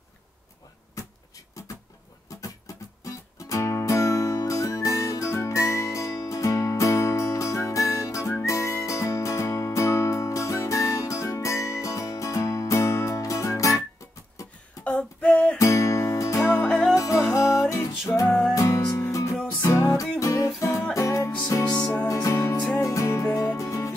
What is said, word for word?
A bear, however hard he tries, no sorry without exercise. Teddy bear